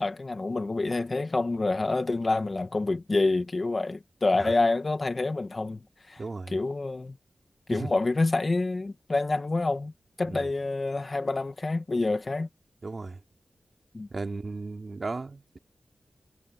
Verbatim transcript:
à, cái ngành của mình có bị thay thế không, rồi hả, tương lai mình làm công việc gì kiểu vậy, rồi a i nó có thay thế mình không, Đúng rồi. kiểu kiểu mọi việc nó xảy ra nhanh quá ông, cách Ừm, đây ờ, hai ba năm khác, bây giờ khác. đúng rồi. Nên đó,